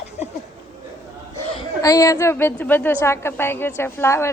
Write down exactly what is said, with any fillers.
અહીંયા જો બધું શાક કપાઈ ગયું છે, ફ્લાવર